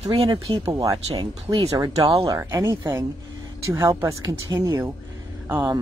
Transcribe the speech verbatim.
three hundred people watching, please, or a dollar, anything to help us continue um,